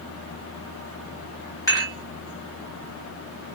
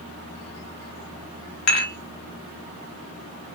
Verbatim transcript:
(no speech)